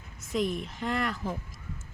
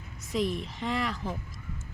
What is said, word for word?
สี่ ห้า หก